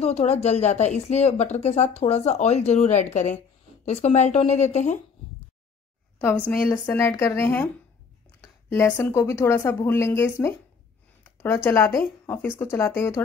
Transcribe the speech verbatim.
तो थोड़ा जल जाता है, इसलिए बटर के साथ थोड़ा सा ऑयल ज़रूर ऐड करें। तो इसको मेल्ट होने देते हैं। तो अब इसमें ये लहसुन ऐड कर रहे हैं। लहसुन को भी थोड़ा सा भून लेंगे, इसमें थोड़ा चला दें और फिर इसको चलाते हुए थोड़ा